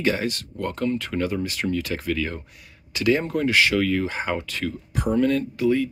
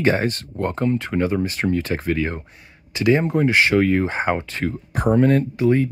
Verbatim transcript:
Hey guys, welcome to another Mister Mutech video. Today I'm going to show you how to permanently